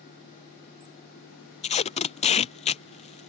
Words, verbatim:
(no speech)